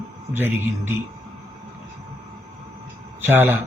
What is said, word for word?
జరిగింది. చాలా